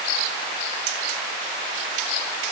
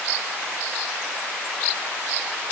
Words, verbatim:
(no speech)